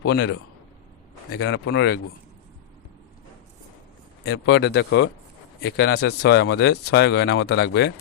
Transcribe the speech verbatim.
পনেরো, এখানে পনেরো রাখবো। এরপরে দেখো এখানে আছে ছয়, আমাদের ছয় গয়না মতো লাগবে,